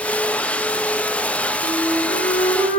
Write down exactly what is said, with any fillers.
(no speech)